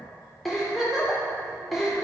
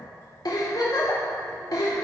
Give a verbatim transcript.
(no speech)